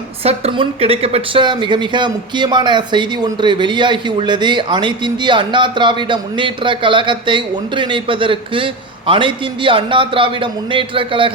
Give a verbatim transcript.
சற்று முன் கிடைக்கப்பெற்ற மிக மிக முக்கியமான செய்தி ஒன்று வெளியாகி உள்ளது. அனைத்திந்திய அண்ணா திராவிட முன்னேற்ற கழகத்தை ஒன்றிணைப்பதற்கு அனைத்திந்திய அண்ணா திராவிட முன்னேற்ற கழக